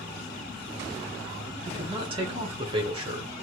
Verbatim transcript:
You cannot take off the fatal shirt.